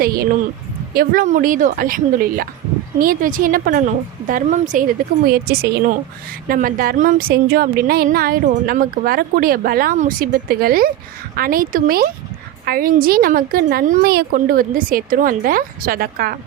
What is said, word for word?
செய்யணும். எவ்வளோ முடியுதோ அல்ஹம்துலில்லாஹ் நியத் வச்சு என்ன பண்ணணும், தர்மம் செய்கிறதுக்கு முயற்சி செய்யணும். நம்ம தர்மம் செஞ்சோம் அப்படின்னா என்ன ஆகிடும், நமக்கு வரக்கூடிய பலா முசிபத்துகள் அனைத்துமே அழிஞ்சி நமக்கு நன்மையை கொண்டு வந்து சேர்த்துரும் அந்த சதக்கா.